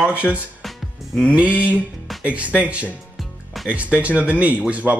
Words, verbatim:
functions, knee extension, extension of the knee, which is why